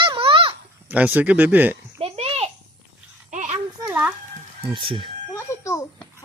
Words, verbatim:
Angsa ke bebek? Bebek. Eh, angsa lah. Angsa. Tengok situ.